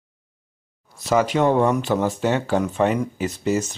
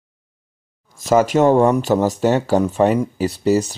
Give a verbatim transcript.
साथियों, अब हम समझते हैं कन्फाइंड स्पेस